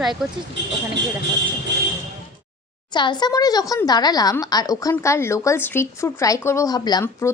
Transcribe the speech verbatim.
Try করছি, ওখানে গিয়ে দেখা হচ্ছে। চালসা মোড়ে যখন দাঁড়ালাম আর ওখানকার লোকাল স্ট্রিট ফুড ট্রাই করবো ভাবলাম,